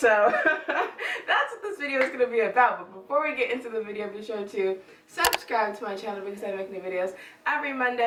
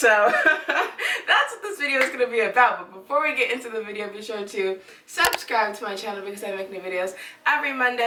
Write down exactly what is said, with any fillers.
So that's what this video is going to be about. But before we get into the video, be sure to subscribe to my channel because I make new videos every Monday.